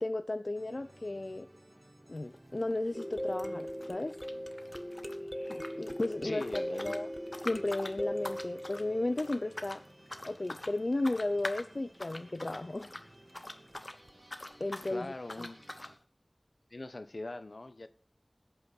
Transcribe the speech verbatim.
tengo tanto dinero que no necesito trabajar, ¿sabes? Y pues sí. No está como siempre en la mente, pues en mi mente siempre está, ok, termino, me gradúo de esto y ¿qué hago? ¿Qué trabajo? Entonces, claro, menos ansiedad, ¿no? Ya